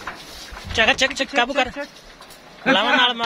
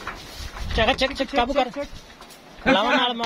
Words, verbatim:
चक चक चक काबू कर लावा नाल